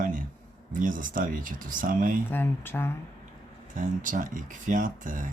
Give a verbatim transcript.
Nie, nie zostawię cię tu samej. Tęcza. Tęcza i kwiatek.